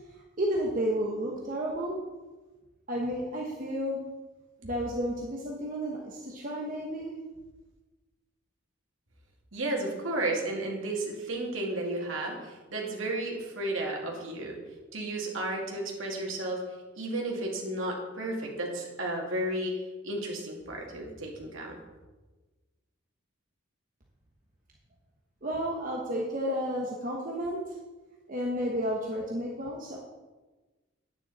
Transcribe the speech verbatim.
Even if they will look terrible, I mean, I feel that was going to be something really nice to try, maybe. Yes, of course. And, and this thinking that you have, that's very Frida of you to use art to express yourself, even if it's not perfect. That's a very interesting part to take in account. Well, I'll take it as a compliment, and maybe I'll try to make my own self.